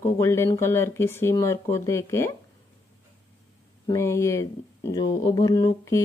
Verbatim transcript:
को golden colour की shimmer को देके मैं ये जो ओवरलुक की